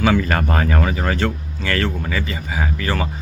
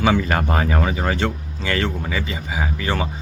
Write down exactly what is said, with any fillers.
မှတ်မိလားဘာညာပေါ့နော်ကျွန်တော်ရုပ်ငယ်ရုပ်ကိုမနေ့ပြန်ဖန်ပြီးတော့မှ